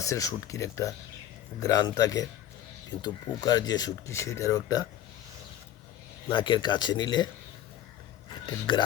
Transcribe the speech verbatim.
মাছের শুটকির একটা গ্রান থাকে, কিন্তু পোকার যে শুটকি সেটারও একটা নাকের কাছে নিলে একটা গ্রান